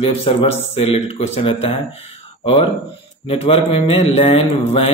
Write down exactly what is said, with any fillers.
Web server से related question रहता है। और नेटवर्क में, में लैन वैन